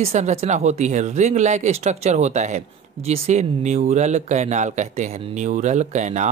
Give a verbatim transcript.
संरचना होती है, रिंग लाइक स्ट्रक्चर होता है जिसे न्यूरल कैनाल कहते हैं। Neural canal